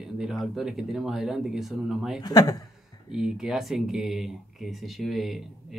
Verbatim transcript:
de los actores que tenemos adelante, que son unos maestros y que hacen que, que se lleve